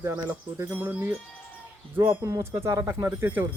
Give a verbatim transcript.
आणायला लागतो. त्याच्यामुळे मी जो आपण मोजका चारा टाकणार आहे त्याच्यावर